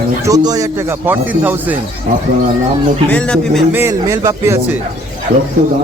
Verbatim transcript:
চোদ্দ হাজার টাকা, ফোরটিন থাউজেন্ড। মেল না ফিমেল? মেল, মেল পাপ্পি আছে।